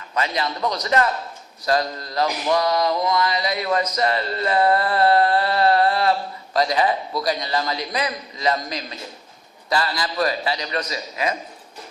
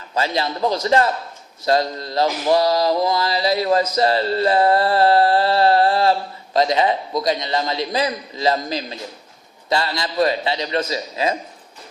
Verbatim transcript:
Panjang tu baru sedap. Sallallahu alaihi wasallam. Padahal bukannya lam alif mim, lam mim dia. Tak ngapa, tak ada berdosa, ya.